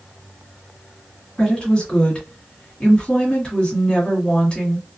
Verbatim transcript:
Credit was good, employment was never wanting,